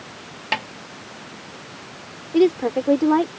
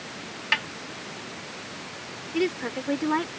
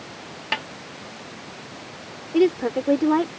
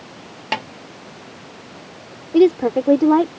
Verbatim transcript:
It is perfectly delightful.